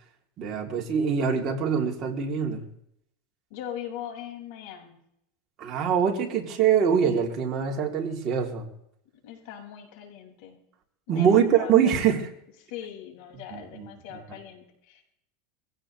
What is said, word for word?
Vea, pues sí, ¿y ahorita por dónde estás viviendo? Yo vivo en Miami. Ah, oye, qué chévere. Uy, allá el clima debe ser delicioso. Está muy caliente, Muy, pero demasiado muy. caliente. Sí, no, ya es demasiado caliente.